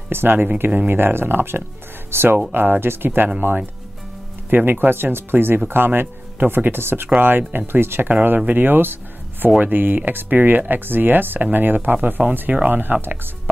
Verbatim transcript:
It's not even giving me that as an option. So uh, just keep that in mind. If you have any questions, please leave a comment. Don't forget to subscribe, and please check out our other videos for the Xperia X Z S and many other popular phones here on Howtex.